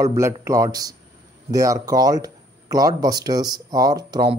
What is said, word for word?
blood clots. They are called clot busters or thrombocytes.